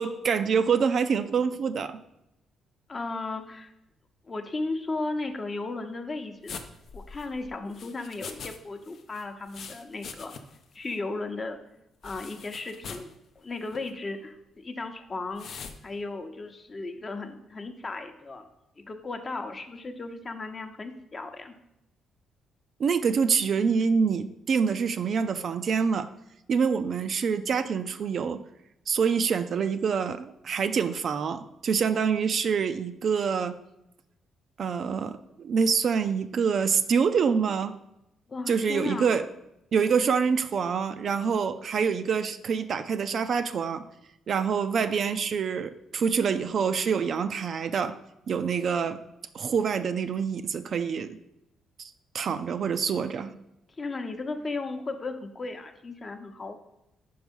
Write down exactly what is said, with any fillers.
我感觉活动还挺丰富的。呃，我听说那个游轮的位置，我看了小红书上面有一些博主发了他们的那个去游轮的呃一些视频，那个位置一张床，还有就是一个很很窄的一个过道，是不是就是像它那样很小呀？那个就取决于你订的是什么样的房间了，因为我们是家庭出游，所以选择了一个海景房，就相当于是一个呃，那算一个 studio 吗？哇，就是有一天呐！个有一个双人床，然后还有一个是可以打开的沙发床，然后外边是出去了以后是有阳台的，有那个户外的那种椅子可以躺着或者坐着。天呐，你这个费用会不会很贵啊？听起来很豪华。